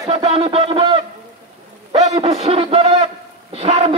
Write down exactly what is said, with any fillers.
সাথে আমি বলবো এই বিশ্ববিদ্যালয়ের সার্বিক